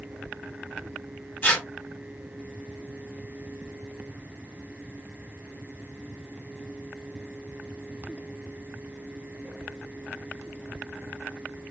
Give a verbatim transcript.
(no speech)